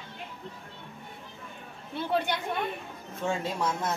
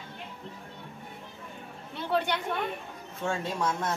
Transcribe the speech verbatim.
చూడండి మా అన్న